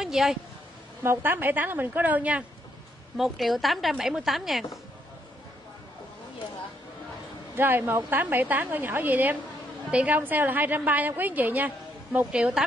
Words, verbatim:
Chị ơi, một tám bảy tám là mình có đơn nha. một triệu tám trăm bảy mươi tám ngàn. Rồi một tám bảy tám con nhỏ gì đi em. Tiền công sale là hai trăm ba mươi nha quý anh chị nha. một triệu tám